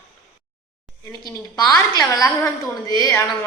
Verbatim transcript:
எனக்கு இன்னைக்கு பார்க்கில் விளாட்லான்னு தோணுது, ஆனால்